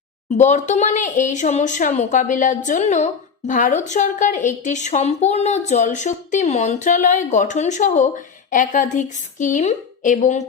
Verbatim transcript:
বর্তমানে এই সমস্যা মোকাবিলার জন্য ভারত সরকার একটি সম্পূর্ণ জলশক্তি মন্ত্রণালয় গঠন সহ একাধিক স্কিম এবং